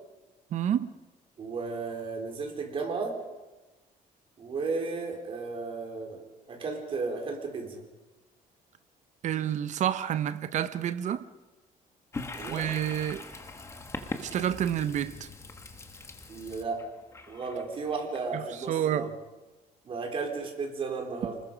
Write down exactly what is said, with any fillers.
مم. ونزلت الجامعة وأكلت أكلت بيتزا. الصح انك اكلت بيتزا واشتغلت من البيت. لا غلط، في واحدة في النص. خسارة. ما أكلتش بيتزا أنا النهاردة.